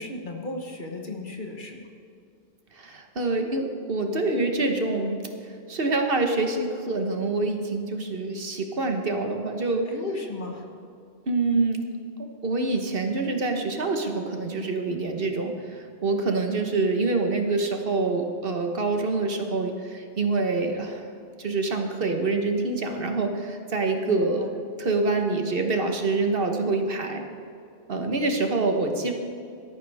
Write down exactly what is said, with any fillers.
是能够学得进去的，是吗？呃，因我对于这种碎片化的学习，可能我已经就是习惯掉了吧。就哎，为什么？嗯，我以前就是在学校的时候，可能就是有一点这种，我可能就是因为我那个时候，呃，高中的时候，因为啊就是上课也不认真听讲，然后在一个特优班里直接被老师扔到最后一排。呃，那个时候我记